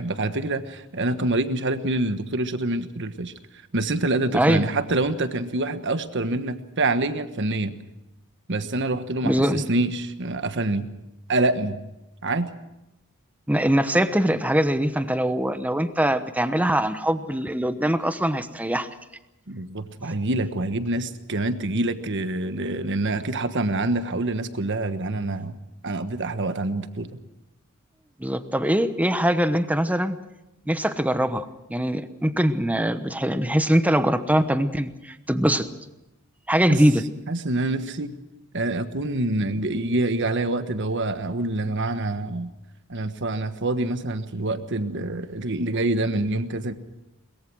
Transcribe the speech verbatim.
لك على فكره انا كمريض مش عارف مين الدكتور الشاطر مين الدكتور الفاشل، بس انت اللي قادر تقنعني ايوه حتى لو انت كان في واحد اشطر منك فعليا فنيا، بس انا رحت له ما بالظبط. حسسنيش، قفلني، قلقني، عادي. النفسيه بتفرق في حاجه زي دي، فانت لو لو انت بتعملها عن حب، اللي قدامك اصلا هيستريح لك. بالظبط، وهجي لك وهجيب ناس كمان تجي لك، لان اكيد هطلع من عندك هقول للناس كلها يا جدعان انا انا قضيت احلى وقت عند الدكتور ده. بالظبط. طب ايه ايه حاجه اللي انت مثلا نفسك تجربها، يعني ممكن آه، بتح- بتحس ان انت لو جربتها انت ممكن تتبسط، حاجه جديده. حاسس حاسس ان انا نفسي آه، اكون يجي, يجي عليا وقت اللي هو اقول يا جماعه انا انا ف- انا فاضي مثلا في الوقت ال- اللي جاي ده من يوم كذا،